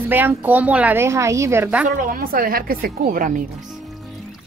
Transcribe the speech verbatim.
Vean cómo la deja ahí, ¿verdad? Solo lo vamos a dejar que se cubra, amigos.